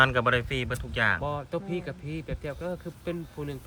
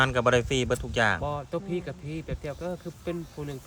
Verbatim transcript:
มันกับบริฟรีเบิดทุกอย่างบ่ตัวพี่กับพี่แบบเดียวก็คือเป็นผู้หนึ่ง